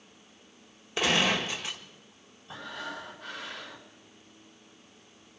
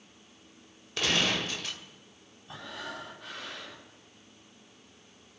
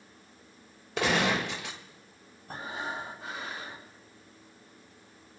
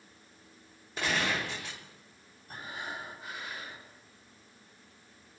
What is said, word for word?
(no speech)